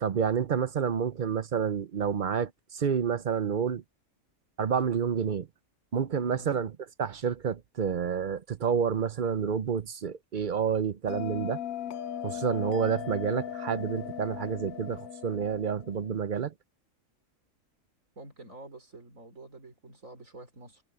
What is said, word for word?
طب يعني انت مثلا ممكن مثلا لو معاك سي مثلا نقول أربعة مليون جنيه، ممكن مثلا تفتح شركة ت- تطور مثلا روبوتس اي اي كلام من ده، خصوصا ان هو ده في مجالك، حابب انت تعمل حاجة زي كده خصوصا ان هي ليها ارتباط بمجالك. ممكن اه، بس الموضوع ده بيكون صعب شوية في مصر.